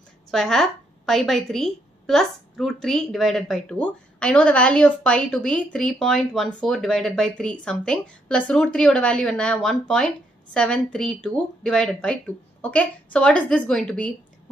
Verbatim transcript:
So I have pi by three plus root three divided by two. I know the value of pi to be three point one four divided by three something plus root three oda value enna one point seven three two divided by two. Okay, so what is this going to be?